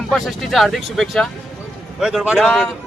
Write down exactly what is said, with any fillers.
संकष्टीच्या हार्दिक शुभेच्छा.